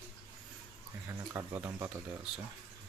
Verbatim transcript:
এখানে কাঠবাদাম পাতা দেওয়া আছে।